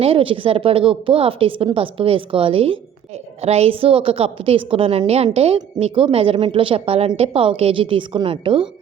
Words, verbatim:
రుచికి సరిపడగా ఉప్పు, హాఫ్ టీ స్పూన్ పసుపు వేసుకోవాలి. రైస్ ఒక కప్పు తీసుకున్నానండి, అంటే మీకు మెజర్మెంట్లో చెప్పాలంటే పావు కేజీ తీసుకున్నట్టు.